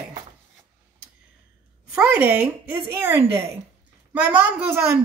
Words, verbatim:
Friday is errand day. My mom goes on